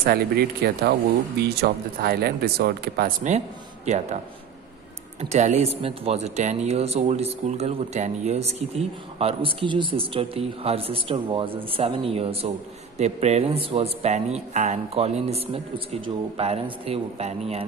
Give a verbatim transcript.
Celebrate किया था वो बीच ऑफ द थाईलैंड रिसोर्ट के पास में किया था। Tally Smith was a ten years old school girl, वो टेन ईयर्स की थी, और उसकी जो सिस्टर थी, her sister was seven years old. Their parents was Penney and Colin Smith, उसके जो पेरेंट्स थे वो पेनी एंड